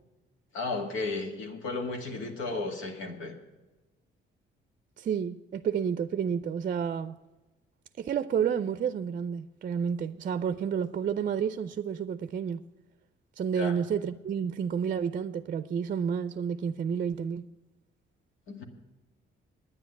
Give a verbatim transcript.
Ah, ok. ¿Y es un pueblo muy chiquitito o si hay gente? Sí, es pequeñito, es pequeñito. O sea, es que los pueblos de Murcia son grandes, realmente. O sea, por ejemplo, los pueblos de Madrid son súper, súper pequeños. Son de, no Ya. sé, tres mil cinco mil habitantes, pero aquí son más, son de quince mil o veinte mil. Ujú.